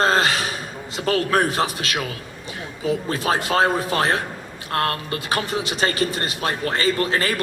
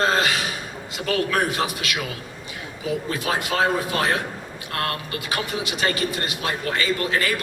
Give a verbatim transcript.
Uh, it's a bold move, that's for sure. But we fight fire with fire, and the confidence to take into this fight will able, enable